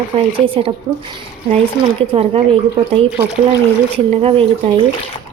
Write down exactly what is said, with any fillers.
Fry చేసేటప్పుడు rice మనకి త్వరగా వేగిపోతాయి, పప్పులు అనేది చిన్నగా వేగుతాయి.